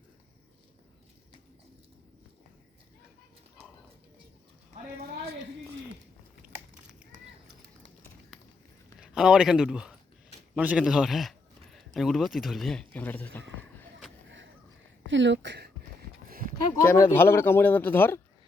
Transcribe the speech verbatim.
আমি আবার এখান থেকে উঠবো, মানুষ এখান থেকে ধর। হ্যাঁ আমি উঠবো, তুই ধরবি। হ্যাঁ ক্যামেরাটা ধর, লোক ক্যামেরা ভালো করে কামড়ে ধর।